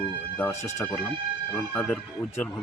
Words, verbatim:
দেওয়ার চেষ্টা করলাম এবং তাদের উজ্জ্বল